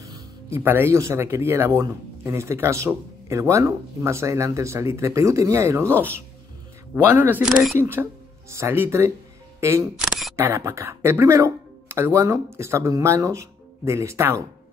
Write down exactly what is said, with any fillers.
y para ello se requería el abono, en este caso el guano y más adelante el salitre. Perú tenía de los dos, guano en las islas de Chincha, salitre en Tarapacá. El primero, el guano, estaba en manos del Estado,